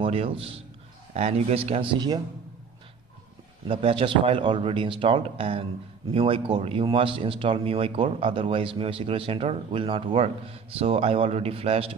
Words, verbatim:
modules, and you guys can see here the patches file already installed, and M I U I core. You must install M I U I core, otherwise M I U I Security Center will not work. So I already flashed